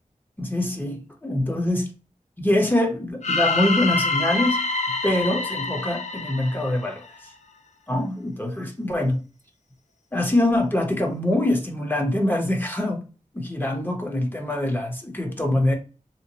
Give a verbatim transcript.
Sí, sí. Entonces, y ese da muy buenas señales, pero se enfoca en el mercado de valores, ¿no? Entonces, bueno, ha sido una plática muy estimulante. Me has dejado girando con el tema de las criptomonedas